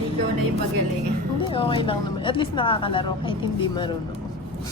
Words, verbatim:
Ikaw na yung magaling. Hindi, okay lang naman. At least nakakalaro kahit hindi marunong.